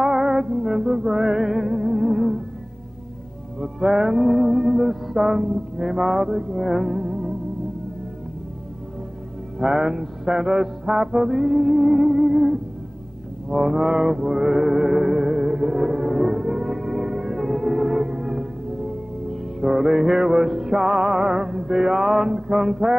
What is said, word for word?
garden in the rain, but then the sun came out again and sent us happily on our way. Surely here was charm beyond compare.